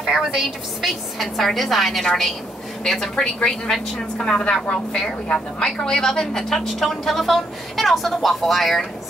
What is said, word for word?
Fair was the age of space, hence our design and our name. We had some pretty great inventions come out of that World Fair. We had the microwave oven, the touch-tone telephone, and also the waffle iron.